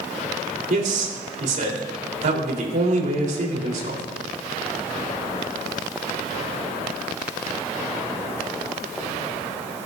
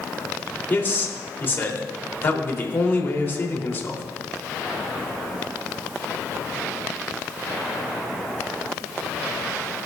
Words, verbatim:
Yes, he said, that would be the only way of saving himself.